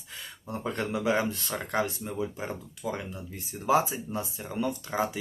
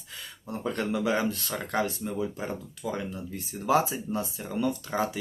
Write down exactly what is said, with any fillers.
Бо, наприклад, ми беремо широкавість, ми вольт перетворимо на двісті двадцять, у нас все одно втрати